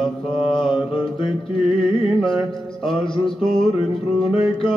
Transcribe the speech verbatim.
Afară de tine, ajutor într-unei